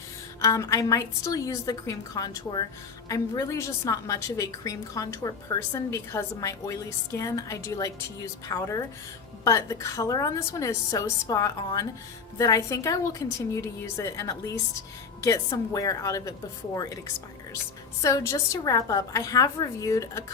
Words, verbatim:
Um, I might still use the cream contour. I'm really just not much of a cream contour person because of my oily skin. I do like to use powder, but the color on this one is so spot on that I think I will continue to use it and at least get some wear out of it before it expires. So just to wrap up, I have reviewed a